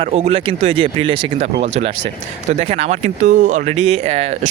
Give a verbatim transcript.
আর ওগুলা কিন্তু এই যে এপ্রিলে এসে কিন্তু অ্যাপ্রুভাল চলে আসছে। তো দেখেন আমার কিন্তু অলরেডি